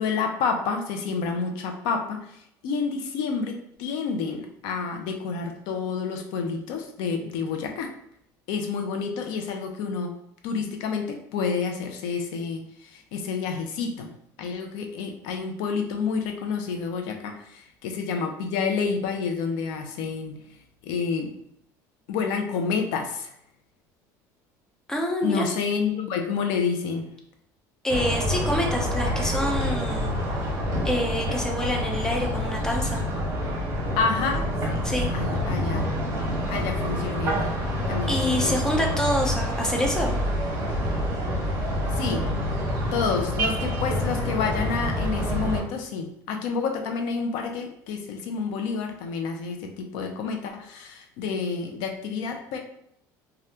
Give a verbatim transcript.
La papa, se siembra mucha papa y en diciembre tienden a decorar todos los pueblitos de, de Boyacá. Es muy bonito y es algo que uno turísticamente puede hacerse ese, ese viajecito. Hay, algo que, eh, hay un pueblito muy reconocido de Boyacá que se llama Villa de Leyva y es donde hacen, eh, vuelan cometas. Ah, mira. No sé en Uruguay cómo le dicen. Eh, sí, cometas, las que son, eh, que se vuelan en el aire con una tanza. Ajá. Sí. Allá, allá funciona. ¿Y se juntan todos a hacer eso? Sí, todos. Los que, pues, los que vayan a, en ese momento, sí. Aquí en Bogotá también hay un parque que es el Simón Bolívar, también hace ese tipo de cometa de, de actividad, pero